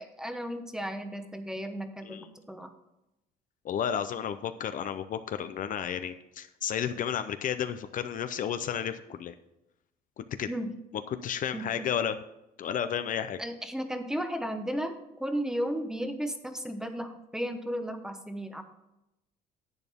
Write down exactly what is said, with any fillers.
انا وانتي عادة سجايرنا كانت بتدخل. والله العظيم انا بفكر انا بفكر ان انا يعني صعيدي في الجامعه الامريكيه ده بيفكرني نفسي اول سنه ليا في الكليه. كنت كده، ما كنتش فاهم حاجه ولا ولا فاهم اي حاجه. احنا كان في واحد عندنا كل يوم بيلبس نفس البدلة حرفيا طول الاربع سنين.